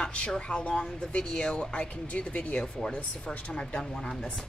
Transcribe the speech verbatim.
Not sure how long the video, I can do the video for. This is the first time I've done one on this